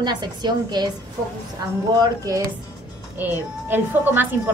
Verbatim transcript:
una sección que es Focus and Work, que es eh, el foco más importante